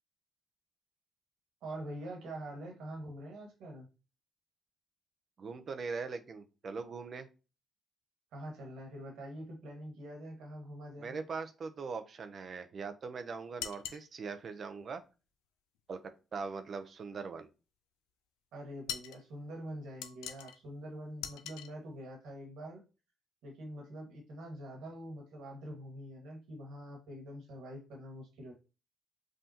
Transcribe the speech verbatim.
और भैया क्या हाल है? कहाँ घूम रहे हैं आजकल? घूम तो नहीं रहे, लेकिन चलो घूमने। कहाँ चलना है फिर बताइए, फिर प्लानिंग किया जाए कहाँ घूमा जाए। मेरे पास तो दो ऑप्शन है, या तो मैं जाऊंगा नॉर्थ ईस्ट या फिर जाऊंगा कलकत्ता, मतलब सुंदरवन। अरे भैया सुंदरवन जाएंगे आप? सुंदरवन मतलब मैं तो गया था एक बार। लेकिन मतलब इतना ज्यादा वो मतलब आर्द्र भूमि है ना कि वहाँ आप एकदम सरवाइव करना मुश्किल हो।